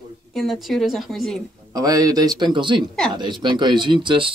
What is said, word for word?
in Natuur de Zagmerzien. Oh, wil je deze pen kan zien? Ja. Nou, deze pen kan je zien testen.